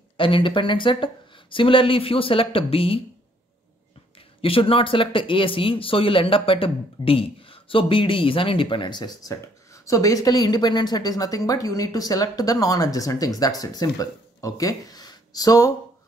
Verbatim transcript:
an independent set. Similarly, if you select B, you should not select A, C, so you'll end up at D. So B D is an independent set. So basically independent set is nothing but you need to select the non-adjacent things. That's it, simple. Okay. So